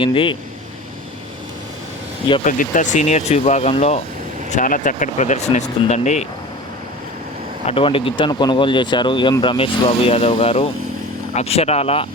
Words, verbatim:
ఈ యొక్క గీత సీనియర్స్ విభాగంలో చాలా చక్కటి ప్రదర్శన ఇస్తుందండి. అటువంటి గిత్తను కొనుగోలు చేశారు ఎం రమేష్ బాబు యాదవ్ గారు. అక్షరాల